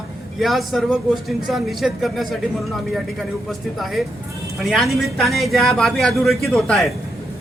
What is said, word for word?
या सर्व गोष्टींचा निषेध करण्यासाठी म्हणून आम्ही या ठिकाणी उपस्थित आहे. पण या निमित्ताने ज्या बाबी अधोरेखित होत आहेत